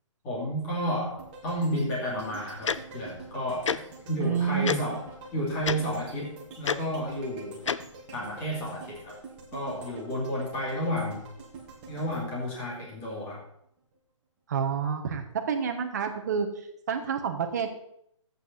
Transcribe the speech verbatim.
ผมก็ต้องบินไปไปมาๆครับเดือนก็อยู่ไทยสองอยู่ไทยสองอาทิตย์แล้วก็อยู่ต่างประเทศสองอาทิตย์ครับก็อยู่วนๆไประหว่างระหว่างกัมพูชากับอินโดครับอ๋อค่ะแล้วเป็นไงบ้างคะคือทั้งทั้งสองประเทศ